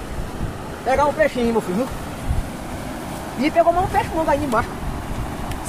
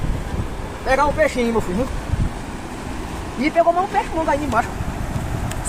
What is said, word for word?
Pegar um peixinho, meu filho. E pegou mais um peixe longo aí embaixo.